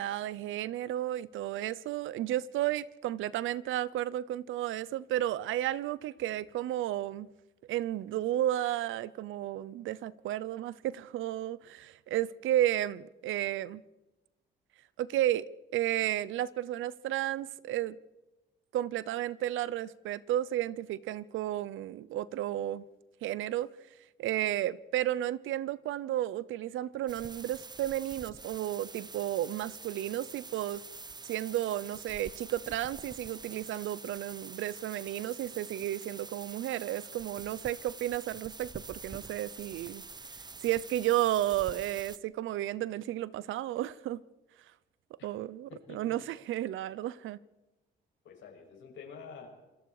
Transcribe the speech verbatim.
de género y todo eso. Yo estoy completamente de acuerdo con todo eso, pero hay algo que quedé como en duda, como desacuerdo más que todo. Es que, eh, ok, eh, las personas trans eh, completamente las respeto, se identifican con otro género. Eh, pero no entiendo cuando utilizan pronombres femeninos o tipo masculinos, tipo siendo, no sé, chico trans y sigue utilizando pronombres femeninos y se sigue diciendo como mujer. Es como, no sé qué opinas al respecto, porque no sé si, si es que yo eh, estoy como viviendo en el siglo pasado o, o no sé, la verdad. Pues Ari, ese es un tema